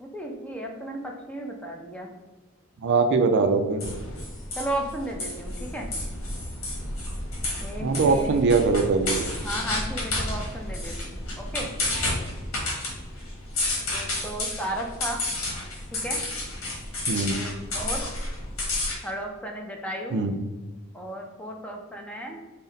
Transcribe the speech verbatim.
मुझे इजी है, अब तो मैंने पक्षी भी बता दिया। आप ही बता दो फिर। चलो ऑप्शन दे देती हूँ, ठीक है। हाँ, एक तो ऑप्शन दिया मिनट। करो पहले। हाँ हाँ ठीक है, चलो ऑप्शन दे देती हूँ, ओके। एक तो सारस था, ठीक है। हम्म। और थर्ड ऑप्शन है जटायु। हम्म। और फोर्थ ऑप्शन है